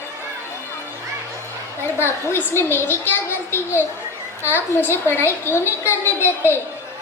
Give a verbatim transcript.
पर बाबू, इसमें मेरी क्या गलती है? आप मुझे पढ़ाई क्यों नहीं करने देते?